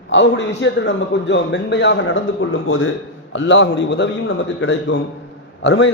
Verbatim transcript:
அவர்களுடைய விஷயத்தில் நம்ம கொஞ்சம் மென்மையாக நடந்து கொள்ளும் போது அல்லாஹ்வுடைய உதவியும் நமக்கு கிடைக்கும். அருமை